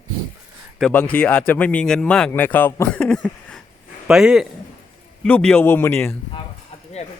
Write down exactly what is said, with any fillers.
แต่บางทีอาจจะไม่มีเงินมากนะครับไปรูปเดียววงมือนี่